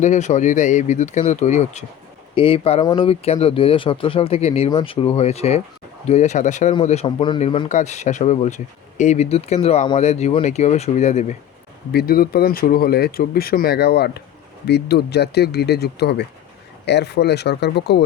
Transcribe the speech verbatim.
দেশের সহযোগিতায় এই বিদ্যুৎ কেন্দ্র তৈরি হচ্ছে। এই পারমাণবিক কেন্দ্র দুই হাজার সতেরো সাল থেকে নির্মাণ শুরু হয়েছে। দুই হাজার সাতাশ সালের মধ্যে সম্পূর্ণ নির্মাণ কাজ শেষ হবে বলছে। এই বিদ্যুৎ কেন্দ্র আমাদের জীবনে কীভাবে সুবিধা দেবে? বিদ্যুৎ উৎপাদন শুরু হলে চব্বিশশো মেগাওয়াট বিদ্যুৎ জাতীয় গ্রিডে যুক্ত হবে। এর ফলে সরকার পক্ষ